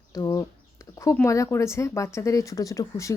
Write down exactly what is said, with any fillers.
তো খুব মজা করেছে বাচ্চাদের এই ছোটো ছোটো খুশি